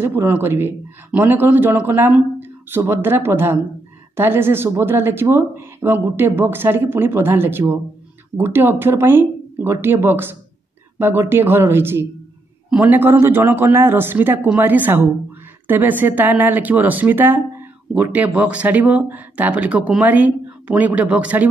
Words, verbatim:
ପୂରଣ କରିବେ। ମନେ କରନ୍ତୁ ଜଣଙ୍କ ନାମ ସୁଭଦ୍ରା ପ୍ରଧାନ, ତାହେଲେ ସେ ସୁଭଦ୍ରା ଲେଖିବ ଏବଂ ଗୋଟିଏ ବକ୍ସ ଛାଡ଼ିକି ପୁଣି ପ୍ରଧାନ ଲେଖିବ। ଗୋଟିଏ ଅକ୍ଷର ପାଇଁ ଗୋଟିଏ ବକ୍ସ ବା ଗୋଟିଏ ଘର ରହିଛି। ମନେ କରନ୍ତୁ ଜଣଙ୍କ ନାଁ ରଶ୍ମିତା କୁମାରୀ ସାହୁ, ତେବେ ସେ ତା ନାଁ ଲେଖିବ ରଶ୍ମିତା, ଗୋଟିଏ ବକ୍ସ ଛାଡ଼ିବ, ତାପରେ ଲେଖିବ କୁମାରୀ, ପୁଣି ଗୋଟିଏ ବକ୍ସ ଛାଡ଼ିବ।